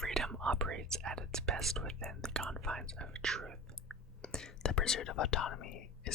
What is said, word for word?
Freedom operates at its best within the confines of truth. The pursuit of autonomy is